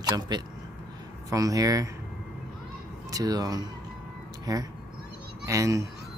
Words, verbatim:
jump it from here to um, here, and